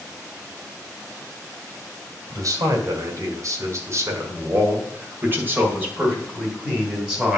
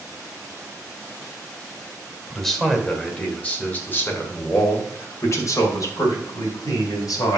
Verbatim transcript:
Despite that idea, says the satin wall, which itself is perfectly clean inside,